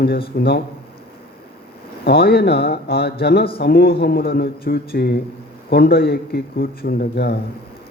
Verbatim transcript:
చేసుకుందాం. ఆయన ఆ జన సమూహములను చూచి కొండ ఎక్కి కూర్చుండగా